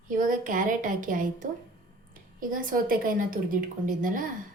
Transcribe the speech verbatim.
ಇವಾಗ ಕ್ಯಾರೆಟ್ ಹಾಕಿ ಆಯಿತು. ಈಗ ಸೌತೆಕಾಯಿನ ತುರಿದಿಟ್ಕೊಂಡಿದ್ನಲ್ಲ